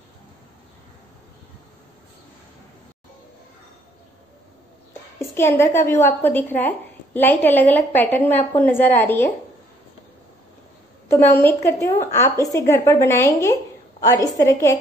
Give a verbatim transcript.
इसके अंदर का व्यू आपको दिख रहा है, लाइट अलग अलग पैटर्न में आपको नजर आ रही है। तो मैं उम्मीद करती हूँ आप इसे घर पर बनाएंगे और इस तरह के